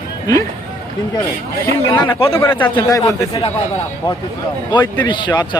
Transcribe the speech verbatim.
হুম তিন না না কত করে চাচ্ছেন তাই বলতেছি পঁয়ত্রিশশো। আচ্ছা